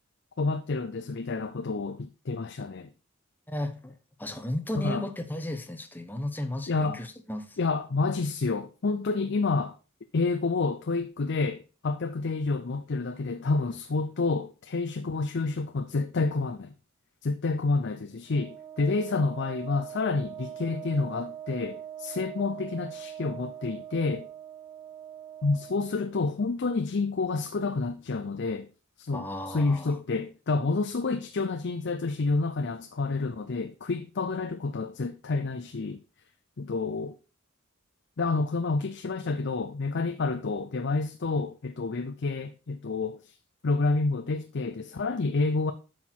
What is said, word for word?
困ってるんですみたいなことを言ってましたね。えーあ、じゃあ本当だから、に英語って大事ですね。ちょっと今のうちにマジで勉強いや、しておきます。いや、マジっすよ。本当に今、英語をトイックではっぴゃくてん以上持ってるだけで多分相当転職も就職も絶対困んない。絶対困んないですし、で、レイさんの場合はさらに理系っていうのがあって、専門的な知識を持っていて、そうすると本当に人口が少なくなっちゃうので、そう、そういう人あって、だからものすごい貴重な人材として世の中に扱われるので、食いっぱぐられることは絶対ないし、えっと、で、あの、この前お聞きしましたけど、メカニカルとデバイスと、えっと、ウェブ系、えっと、プログラミングをできて、で、さらに英語が